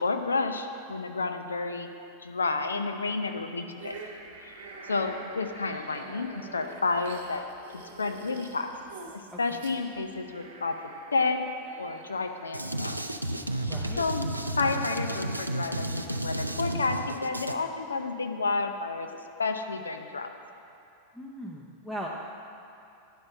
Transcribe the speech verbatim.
or brush when the ground is very dry and the rain never reaches it. So this kind of lightning can start fires that can spread really fast, especially okay. in places with objects dead or dry plants. Right. So firefighters look for dry lightning when they're forecasting that it also causes big wildfires, especially during droughts. Hmm. Well,